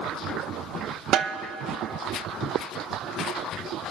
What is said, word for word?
(no speech)